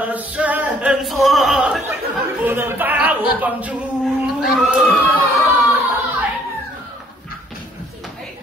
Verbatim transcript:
神作不能把我绑住。